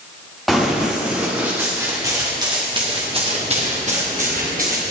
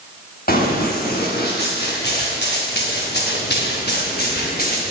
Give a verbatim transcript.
(no speech)